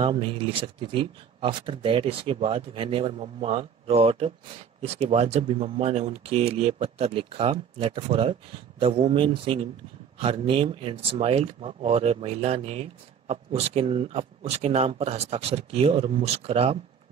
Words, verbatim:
नाम नहीं लिख सकती थी। आफ्टर दैट इसके बाद व्हेनेवर मम्मा रोट, इसके बाद जब भी मम्मा ने उनके लिए पत्र लिखा, letter for her, the women सिंग्ड her name and smiled, और महिला ने अब उसके अब उसके नाम पर हस्ताक्षर किए और मुस्करा